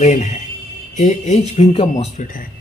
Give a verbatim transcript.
Drain है, ये H pin का मॉसफेट है।